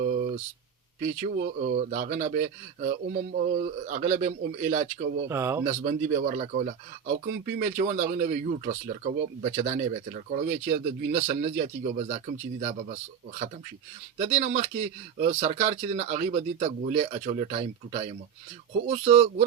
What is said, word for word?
پیچو داغه نه به عموم اغلب هم علاج کوو نسبندي به ورلا کوله او کوم فیمیل چې وند غوینه به یوټرس لر کوو بچدانې به تل کوي چې د دوی نسل نه زیاتیږي بس دا کوم چې دا به بس ختم شي د دې نه مخکې سرکار چې د اغي بدی ته ګولې اچولې ټایم ټو ټایم خو اوس